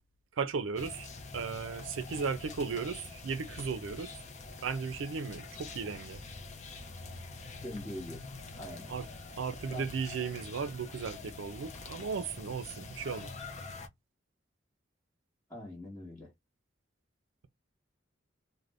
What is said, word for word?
Kaç oluyoruz? Ee, sekiz erkek oluyoruz. yedi kız oluyoruz. Bence bir şey değil mi? Çok iyi denge. Denge iyi. Aynen. Art, artı bir de D J'imiz var. dokuz erkek olduk. Ama olsun olsun. Bir şey olmaz. Aynen öyle.